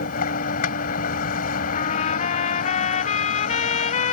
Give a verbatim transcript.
(no speech)